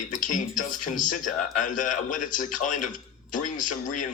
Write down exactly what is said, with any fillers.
the King does consider, and uh, whether to kind of bring some reinforcements